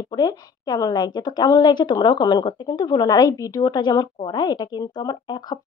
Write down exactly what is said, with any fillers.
পরে কেমন লাগছে। তো কেমন লাগছে তোমরাও কমেন্ট করতে কিন্তু ভুলো না। আর এই ভিডিওটা যে আমার করা এটা কিন্তু আমার এক হপ্তাহ